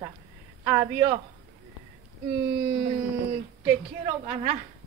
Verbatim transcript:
Adiós. Mm, te quiero ganar.